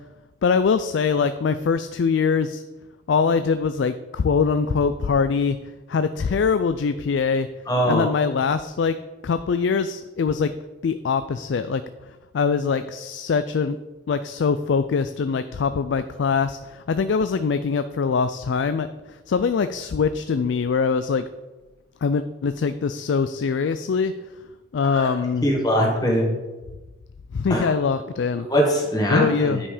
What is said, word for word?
But I will say, like, my first two years, all I did was, like, quote-unquote party, had a terrible G P A, oh. and then my last, like, couple years, it was, like, the opposite. Like, I was, like, such a, like, so focused and, like, top of my class. I think I was, like, making up for lost time. Something, like, switched in me where I was, like, I'm going to take this so seriously. Um, Keep locked in. Yeah, I locked in. What's snapping? What about you?